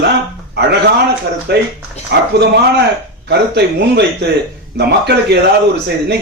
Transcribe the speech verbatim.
அழகான கருத்தை, அற்புதமான கருத்தை முன்வைத்து இந்த மக்களுக்கு ஏதாவது ஒரு செய்தி